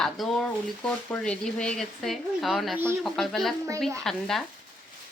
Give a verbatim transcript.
চাদর উলিকট পরে রেডি হয়ে গেছে, কারণ এখন সকালবেলা খুবই ঠান্ডা।